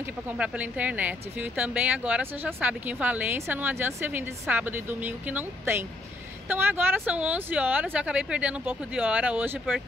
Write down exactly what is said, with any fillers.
aqui para comprar pela internet, viu? E também agora você já sabe que em Valência não adianta você vir de sábado e domingo que não tem. Então agora são onze horas, eu acabei perdendo um pouco de hora hoje porque